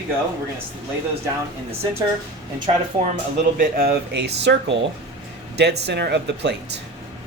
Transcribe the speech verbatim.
Go. We're going to lay those down in the center and try to form a little bit of a circle dead center of the plate.